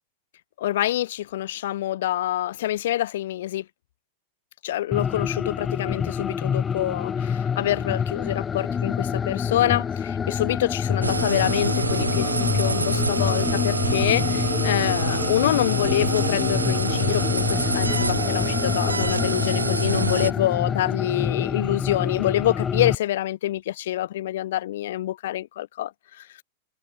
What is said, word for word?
Ormai ci conosciamo da siamo insieme da sei mesi. ceh, l'ho conosciuto praticamente subito dopo aver chiuso i rapporti con questa persona e subito ci sono andata veramente con i piedi di piombo stavolta perché, ehm, uno non volevo prenderlo in giro, comunque s essendo appena uscita da da una delusione così, non volevo dargli illusioni, volevo capire se veramente mi piaceva prima di andarmi a imbucare in qualcosa.